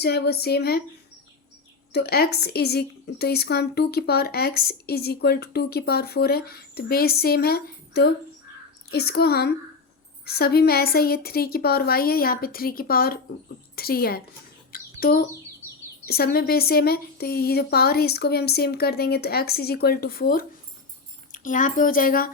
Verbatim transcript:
जो है वो सेम है। तो x इज तो इसको हम टू की power x is equal to to की पावर फोर है, तो बेस सेम है, तो इसको हम सभी में ऐसा ही है, थ्री की पावर y है, यहाँ पे थ्री की पावर थ्री है, तो सब में बेस सेम है, तो ये जो पावर है इसको भी हम सेम कर देंगे। तो x is equal to four यहाँ पे हो जाएगा